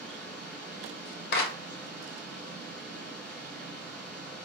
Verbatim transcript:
(no speech)